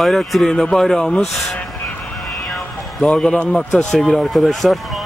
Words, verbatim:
Bayrak direğinde bayrağımız dalgalanmakta sevgili arkadaşlar.